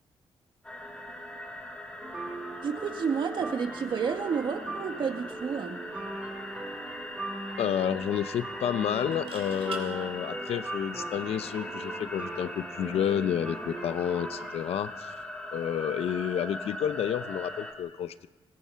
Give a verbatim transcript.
Du coup, dis-moi, t'as fait des petits voyages en Europe ou pas du tout là? Euh, alors j'en ai fait pas mal. Euh, après, il faut distinguer ceux que j'ai fait quand j'étais un peu plus jeune, avec mes parents, et cetera. Euh, et avec l'école d'ailleurs, je me rappelle que quand j'étais